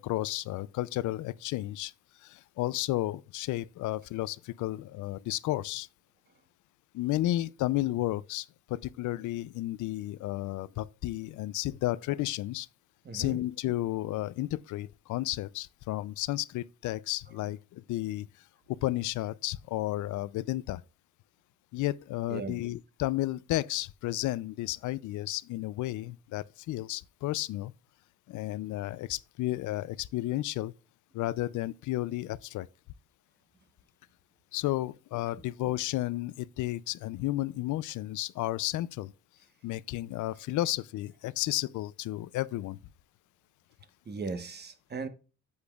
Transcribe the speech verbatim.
cross uh, cultural exchange also shape uh, philosophical uh, discourse. Many Tamil works, particularly in the uh, Bhakti and Siddha traditions, Mm-hmm. seem to uh, interpret concepts from Sanskrit texts like the Upanishads or uh, Vedanta. Yet uh, Yeah. the Tamil texts present these ideas in a way that feels personal and uh, exper- uh, experiential rather than purely abstract. So, uh, devotion, ethics, and human emotions are central, making uh, philosophy accessible to everyone. Yes. And